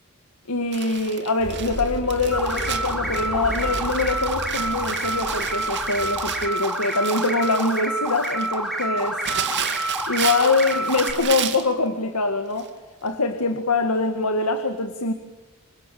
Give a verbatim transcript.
Y, a ver, yo también modelo de vez en cuando, pero no, no, no me lo tomo como muy en serio porque es esto lo que digo, que también tengo la universidad, entonces igual me es como un poco complicado, ¿no? Hacer tiempo para lo del modelaje, entonces